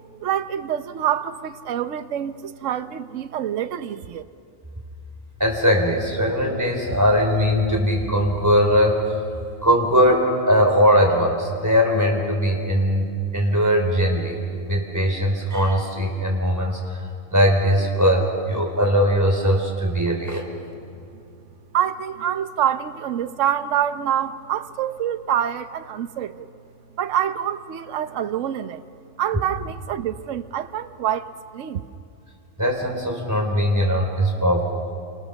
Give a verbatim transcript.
Like it doesn't have to fix everything, just help me breathe a little easier. Exactly. Struggling days aren't meant to be conquered, conquered uh, all at once. They are meant to be en- endured gently, with patience, honesty, and moments like this where you allow yourselves to be real. I think I'm starting to understand that now. I still feel tired and uncertain, but I don't feel as alone in it. And that makes a difference I can't quite explain. That sense of not being alone is powerful.